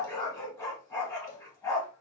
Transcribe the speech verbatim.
(no speech)